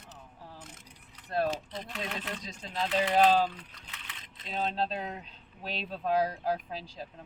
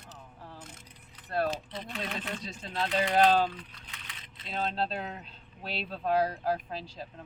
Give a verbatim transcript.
Um, so hopefully this is just another, um, you know, another wave of our, our friendship. And I'm